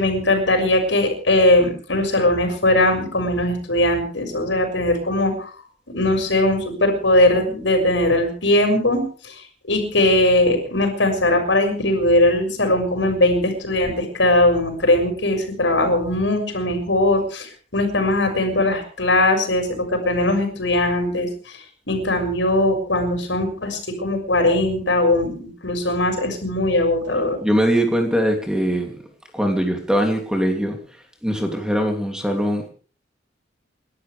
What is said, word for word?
Me encantaría que eh, los salones fueran con menos estudiantes, o sea, tener como, no sé, un superpoder de tener el tiempo y que me alcanzara para distribuir el salón como en veinte estudiantes cada uno. Créeme que ese trabajo es mucho mejor, uno está más atento a las clases, lo que aprenden los estudiantes. En cambio, cuando son así como cuarenta o incluso más, es muy agotador. Yo me di cuenta de que cuando yo estaba en el colegio, nosotros éramos un salón